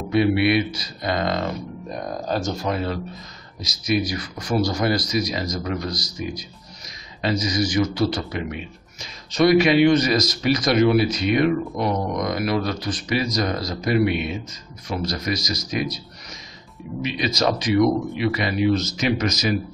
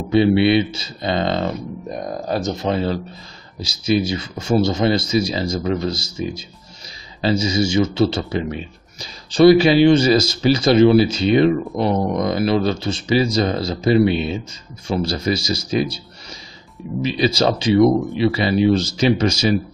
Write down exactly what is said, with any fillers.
European meet uh, at the final stage, from the final stage and the previous stage, and this is your total permit. So we can use a splitter unit here or in order to split the, the permit from the first stage. It's up to you. You can use ten percent